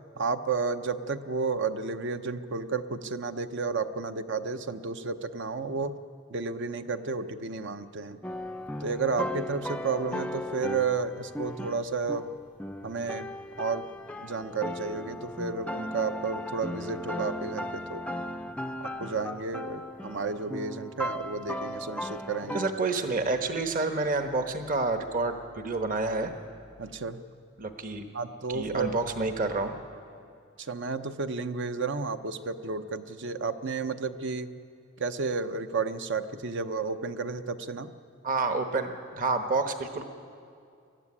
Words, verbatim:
आप अ, जब तक वो डिलीवरी एजेंट खोलकर खुद से ना देख ले और आपको ना दिखा दे, संतुष्ट जब तक ना हो, वो डिलीवरी नहीं करते, ओटीपी नहीं मांगते हैं। तो अगर आपकी तरफ से प्रॉब्लम है तो फिर अ, इसको थोड़ा सा हमें और जानकारी चाहिए होगी, तो फिर उनका आपका थोड़ा विजिट होगा आपके घर पे, तो आपको जाएंगे हमारे जो भी एजेंट है और वो देखेंगे, सुनिश्चित करेंगे। तो सर कोई सुनिए, एक्चुअली सर मैंने अनबॉक्सिंग का रिकॉर्ड वीडियो बनाया है। अच्छा, मतलब कि हाँ तो कि फिर अनबॉक्स मैं ही कर रहा हूँ। अच्छा, मैं तो फिर लिंक भेज दे रहा हूँ, आप उस पर अपलोड कर दीजिए। आपने मतलब कि कैसे रिकॉर्डिंग स्टार्ट की थी, जब ओपन कर रहे थे तब से ना? हाँ ओपन, हाँ बॉक्स बिल्कुल